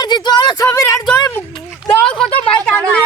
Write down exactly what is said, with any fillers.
જીતવાનો છબી રાખ જોઈ દવા ખોટો માર કાઢલી